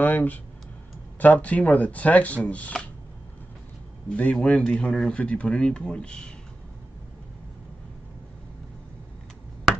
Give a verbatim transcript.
times. Top team are the Texans. They win the one hundred fifty Panini points.